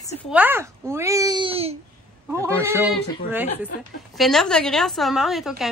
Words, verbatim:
C'est froid? Oui! C'est pas chaud, c'est pas chaud. Ouais, c'est ça. Il fait neuf degrés en ce moment, on est au Cameroun.